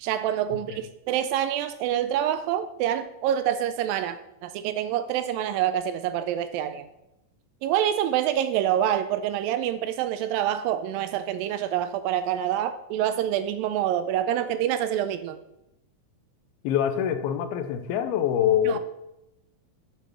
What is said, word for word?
Ya cuando cumplís tres años en el trabajo, te dan otra tercera semana. Así que tengo tres semanas de vacaciones a partir de este año. Igual eso me parece que es global, porque en realidad mi empresa donde yo trabajo no es Argentina, yo trabajo para Canadá y lo hacen del mismo modo, pero acá en Argentina se hace lo mismo. ¿Y lo hace de forma presencial o...? No,